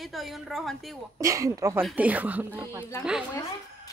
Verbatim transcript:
Y un rojo antiguo. Rojo antiguo. Y blanco hueso.